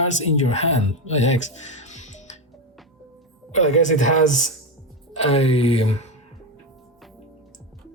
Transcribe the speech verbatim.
cards in your hand. Oh, yikes. Well, I guess it has a